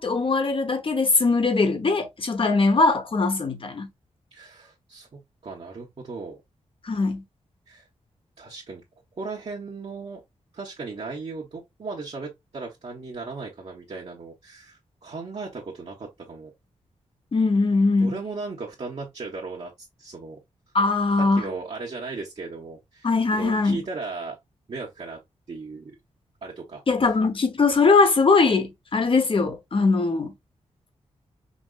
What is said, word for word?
って思われるだけで済むレベルで初対面はこなすみたいな。そっか、なるほど。はい。確かに、ここら辺の、確かに内容、どこまで喋ったら負担にならないかなみたいなのを考えたことなかったかも。うんうんうどれん。もなんか負担になっちゃうだろうなっつって、その、さっきあのあれじゃないですけれども、あ、はいそはいはい。の聞いたら迷惑かなっていう、あれとか。いや、多分きっとそれはすごい、あれですよ。あの、